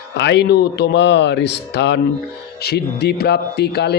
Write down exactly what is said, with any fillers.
আইনু তোমার স্থান সিদ্ধিপ্রাপ্তিকালে